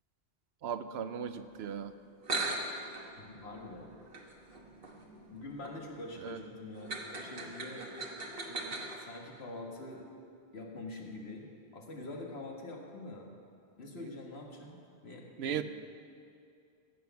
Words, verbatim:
Abi karnım acıktı ya. Harbi. Bugün ben de çok aşırı Evet. acıktım ya. Bir şekilde sanki kahvaltı yapmamışım gibi. Aslında güzel de kahvaltı yaptım da. Ne söyleyeceğim, ne yapacaksın? Ne? Neye